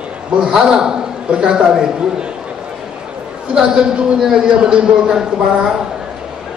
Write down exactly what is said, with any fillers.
mengharap perkataan itu, sudah tentunya dia menimbulkan kemarahan.